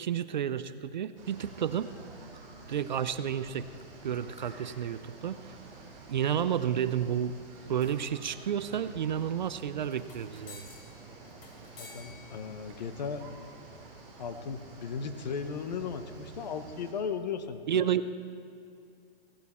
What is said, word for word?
İkinci trailer çıktı diye bir tıkladım. Direkt açtım en yüksek görüntü kalitesinde YouTube'da. İnanamadım, dedim bu böyle bir şey çıkıyorsa inanılmaz şeyler bekliyoruz yani. Zaten G T A altın birinci trailer'ı ne zaman çıkmıştı? altı yedi ay oluyor sanki. Bir yılı